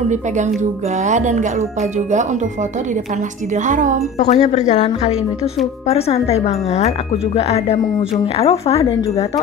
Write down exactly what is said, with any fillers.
dipegang juga, dan gak lupa juga untuk foto di depan Masjidil Haram. Pokoknya perjalanan kali ini tuh super santai banget. Aku juga ada mengunjungi Arafah dan juga